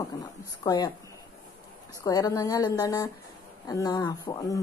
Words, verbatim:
നോക്കണം. Square square എന്ന് പറഞ്ഞാൽ എന്താണ്? എന്നാ